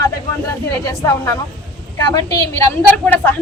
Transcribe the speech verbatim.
పదకొండు తెలియజేస్తా ఉన్నాను. కాబట్టి మీరందరూ కూడా సహ